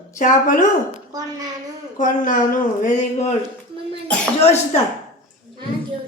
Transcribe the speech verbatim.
చేపలు కొన్నాను. Very good. Joshitha